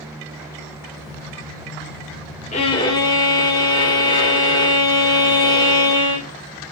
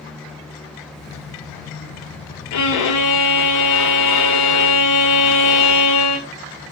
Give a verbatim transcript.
(no speech)